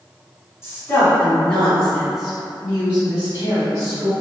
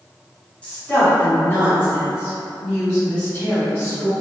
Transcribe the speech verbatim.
"Stuff and nonsense!" mused Miss Terry scornfully.